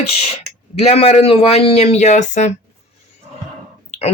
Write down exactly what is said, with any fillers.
Для маринування м'яса.